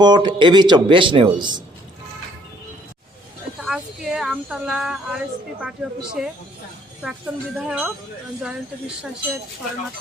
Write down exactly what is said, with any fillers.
AB চব্বিশ news. আজকে Amtala RSP party অফিসে প্রাক্তন বিধায়ক জয়ন্ত বিশ্বাসের স্মরণার্থে